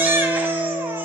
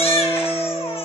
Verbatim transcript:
(no speech)